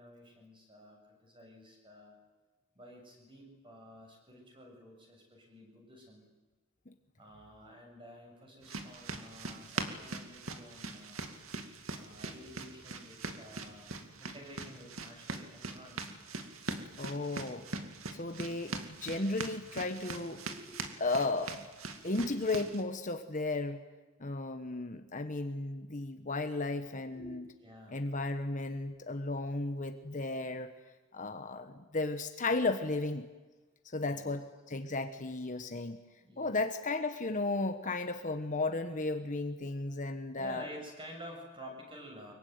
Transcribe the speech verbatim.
innovations uh, criticized uh, by its deep uh, spiritual roots, especially Buddhism, uh, and uh, emphasis on uh, sustainability and uh, uh, irrigation with uh, integration with national environment. Oh, so they generally try to uh, integrate most of their, um, I mean, the wildlife and Yeah, environment along with their uh, their style of living. So that's what yes, exactly you're saying. Oh, yes. that's kind of you know kind of a modern way of doing things, and Yeah, uh, it's kind of tropical. Uh,